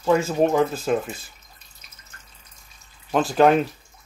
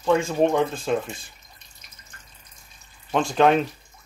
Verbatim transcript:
raise the water over the surface. Once again,